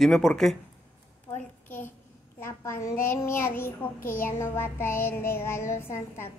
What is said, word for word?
Dime por qué. Porque la pandemia dijo que ya no va a traer regalos Santa